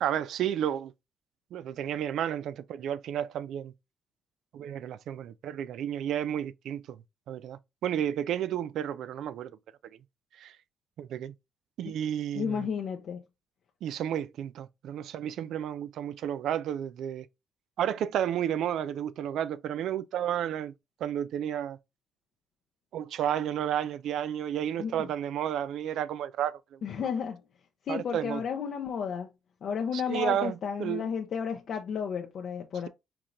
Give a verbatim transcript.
A ver, sí, lo, lo tenía mi hermana, entonces pues yo al final también tuve relación con el perro y cariño, y es muy distinto, la verdad. Bueno, y de pequeño tuve un perro, pero no me acuerdo, pero era pequeño, muy pequeño. Y, Imagínate. y son muy distintos, pero no sé, a mí siempre me han gustado mucho los gatos desde... Ahora es que está muy de moda que te gusten los gatos, pero a mí me gustaban eh, cuando tenía ocho años, nueve años, diez años, y ahí no estaba tan de moda, a mí era como el raro que le gustaba. Sí, Ahora está de porque moda. ahora es una moda. Ahora es una Sí, moda que ah, están, la el- gente ahora es cat lover por ahí, por sí, ahí.